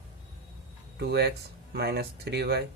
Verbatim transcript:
to x minus three Y